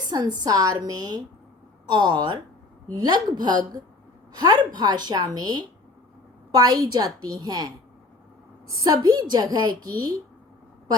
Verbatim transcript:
संसार में और लगभग हर भाषा में पाई जाती हैं। सभी जगह की